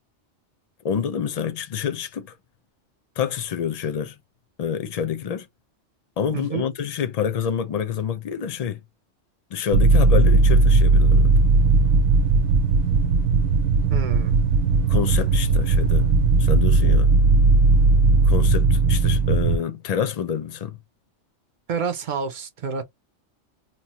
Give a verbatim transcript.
Onda da mesela ç- dışarı çıkıp taksi sürüyordu şeyler, e, içeridekiler. Ama Hı bunun hı. avantajı şey, para kazanmak, para kazanmak değil de şey, dışarıdaki haberleri içeri taşıyabiliyorlardı. Hmm. Konsept işte şeyde. Sen diyorsun ya, konsept işte, e, teras mı dedin sen? Terrace house. Tera